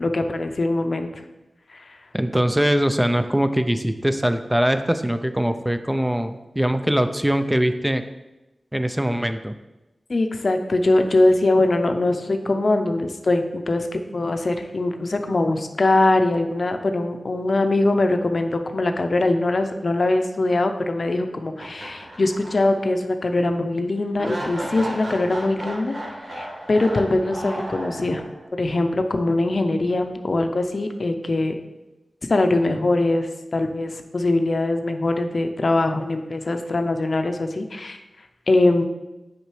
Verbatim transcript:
lo que apareció en el momento. Entonces, o sea, no es como que quisiste saltar a esta, sino que como fue como, digamos que la opción que viste en ese momento. Sí, exacto. Yo, yo decía, bueno, no, no estoy cómoda en donde estoy, entonces, ¿qué puedo hacer? Y me puse como a buscar y alguna, bueno, un, un amigo me recomendó como la carrera, y no la, no la había estudiado, pero me dijo como, yo he escuchado que es una carrera muy linda, y pues sí, es una carrera muy linda, pero tal vez no está reconocida. Por ejemplo, como una ingeniería o algo así, eh, que salarios mejores, tal vez posibilidades mejores de trabajo en empresas transnacionales o así. Em,